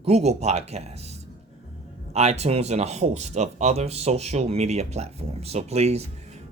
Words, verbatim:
Google Podcasts, iTunes, and a host of other social media platforms. So please